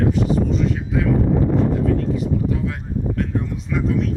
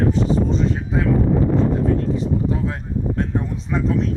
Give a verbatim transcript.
Przysłuży się temu, że te wyniki sportowe będą znakomicie.